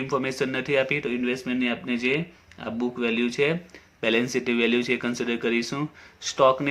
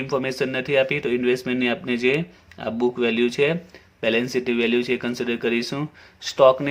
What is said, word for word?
Information નથી આપી તો ઇન્વેસ્ટમેન્ટની આપણે જે આ બુક વેલ્યુ છે, બેલેન્સ શીટ વેલ્યુ છે કન્સિડર કરીશું. સ્ટોકને